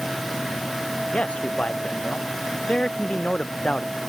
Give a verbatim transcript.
Yes, replied Samuel. There can be no doubt